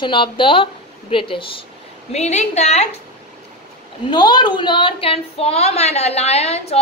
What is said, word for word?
of the British, meaning that no ruler can form an alliance or